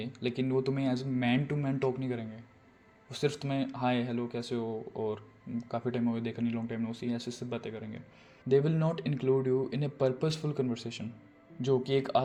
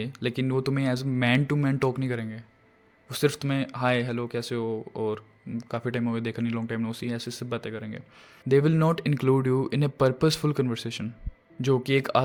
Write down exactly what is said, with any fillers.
लेकिन वो तुम्हें as man to man talk नहीं करेंगे। वो सिर्फ तुम्हें हाय हेलो कैसे हो और काफ़ी टाइम हो गया देखा नहीं, लॉन्ग टाइम नो सी, ऐसे सब बातें करेंगे। They will not include you in A purposeful conversation, जो कि एक